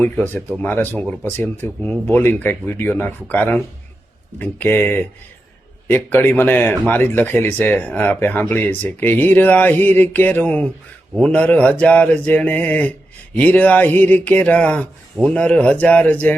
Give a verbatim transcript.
મૂક્યો છે તો મારે શું કરું, પછી એમ થયું હું બોલીને કંઈક વિડીયો નાખું, કારણ કે એક કડી મને મારી જ લખેલી છે, આપણે સાંભળીએ છીએ કે હીર આહીર કેરું હુનર હજાર જેણે, હીર આહીર કેરા હુનર હજાર જેણે.